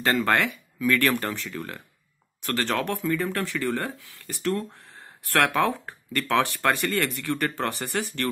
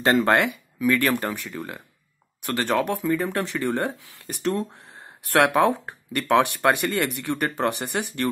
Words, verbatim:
done by medium term scheduler. So the job of medium term scheduler is to swap out the partially executed processes due